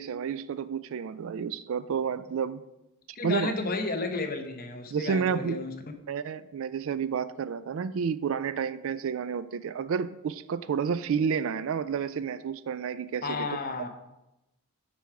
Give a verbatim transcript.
है भाई, उसका तो पूछो ही मत भाई, उसका तो मतलब उसके गाने तो मतलब भाई अलग लेवल के हैं, उसके जैसे गाने मैं तो अभी, मतलब उसका। मैं मैं जैसे अभी बात कर रहा था ना कि पुराने टाइम पे ऐसे गाने होते थे, अगर उसका थोड़ा सा फील लेना है ना, मतलब ऐसे महसूस करना है कि कैसे थे तो हाँ